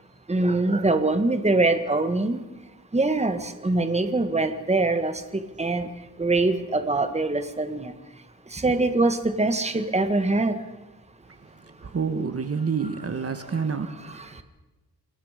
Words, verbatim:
Mm, the one with the red awning? Yes, my neighbor went there last week and raved about their lasagna. Said it was the best she'd ever had. Oh, really? Lasagna?